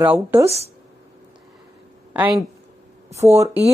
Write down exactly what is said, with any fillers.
routers, and for E